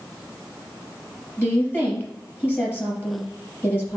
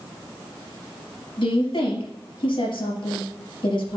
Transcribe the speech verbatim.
Do you think, he said softly, it is possible?